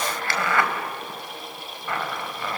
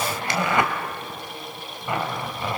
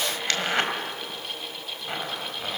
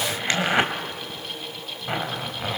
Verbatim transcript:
(no speech)